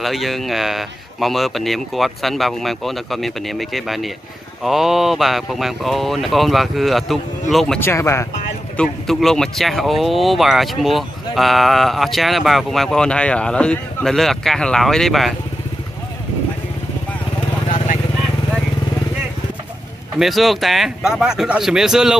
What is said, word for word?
Lỡ dương màu mơ bản niệm của sân ba vùng mang phôn ta còn miền bản niệm mấy cái bà nè. Ô bà vùng mang phôn phôn bà cứ tụ lô mà cha bà tụ tụ lô mà cha ô bà mua à cha bà vùng mang phôn hay là lỡ là lỡ ca lão ấy đấy bà. Mẹ xưa ta? Mẹ xưa lâu